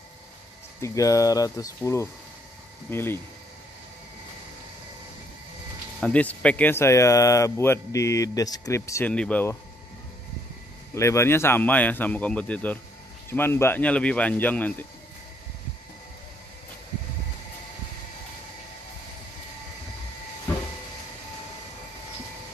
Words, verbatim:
tiga ratus sepuluh mili. Nanti speknya saya buat di description di bawah. Lebarnya sama ya sama kompetitor, cuman baknya lebih panjang nanti.